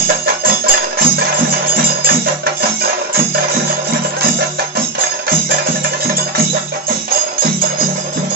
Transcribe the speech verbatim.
(no speech)